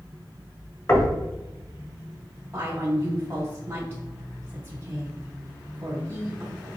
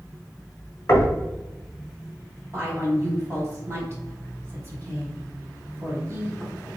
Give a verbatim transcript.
Fie on you, false knight, said Sir Kay, for ye